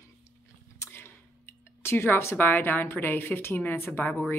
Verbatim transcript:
Two drops of iodine per day, fifteen minutes of Bible reading.